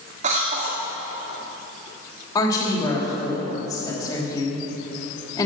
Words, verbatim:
Archie Burke, said Sir Hugh.